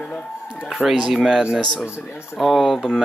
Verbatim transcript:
crazy madness of all the